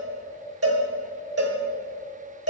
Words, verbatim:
(no speech)